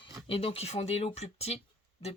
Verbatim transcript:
Et donc ils font des lots plus petits, de